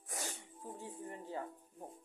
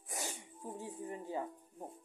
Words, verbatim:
说不定去人家弄。